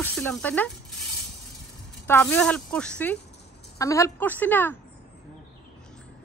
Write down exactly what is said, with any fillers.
করছিলাম তাই না? তো আমিও হেল্প করছি, আমি হেল্প করছি না?